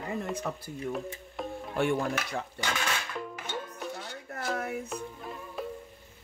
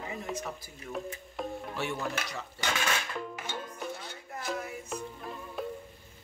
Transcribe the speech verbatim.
I know it's up to you or you want to drop them. Sorry guys.